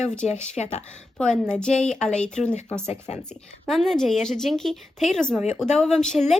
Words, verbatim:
w dziejach świata, pełen nadziei, ale i trudnych konsekwencji. Mam nadzieję, że dzięki tej rozmowie udało Wam się lepiej